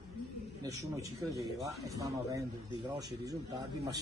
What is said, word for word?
nessuno ci credeva e stanno avendo dei grossi risultati, ma